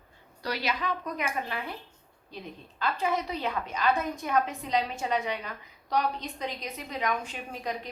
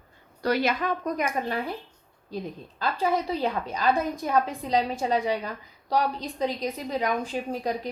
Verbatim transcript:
तो यहाँ आपको क्या करना है, ये देखिए आप चाहे तो यहाँ पे आधा इंच यहाँ पे सिलाई में चला जाएगा। तो आप इस तरीके से भी राउंड शेप में करके